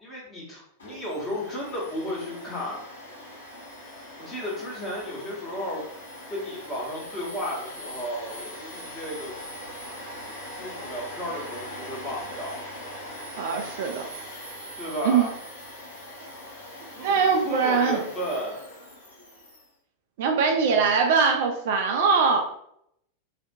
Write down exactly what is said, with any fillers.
因为你你有时候真的不会去看。我记得之前有些时候跟你网上对话的时候，这个跟你聊天的时候就会忘掉。啊，是的。对吧？嗯、那要不然。要不然你来吧，好烦哦。